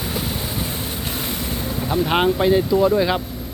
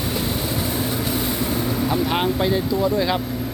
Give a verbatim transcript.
ทำทางไปในตัวด้วยครับ